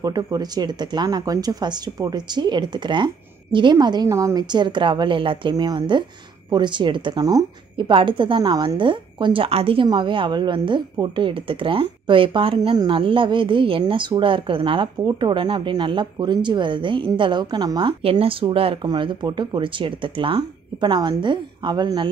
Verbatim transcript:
போட்டு பொரிச்சு எடுத்துக்கலாம். நான் கொஞ்சம் ஃபஸ்ட்டு பொரிச்சு எடுத்துக்கிறேன். இதே மாதிரி நம்ம மிச்சம் இருக்கிற அவல் எல்லாத்தையுமே வந்து பொரிச்சு எடுத்துக்கணும். இப்போ அடுத்ததாக நான் வந்து கொஞ்சம் அதிகமாகவே அவல் வந்து போட்டு எடுத்துக்கிறேன். இப்போ பாருங்கள், நல்லாவே இது எண்ணெய் சூடாக இருக்கிறதுனால போட்ட உடனே அப்படியே நல்லா பொரிஞ்சு வருது. இந்த அளவுக்கு நம்ம எண்ணெய் சூடாக இருக்கும் பொழுது போட்டு பொரிச்சு எடுத்துக்கலாம். இப்போ நான் வந்து அவல் நல்லா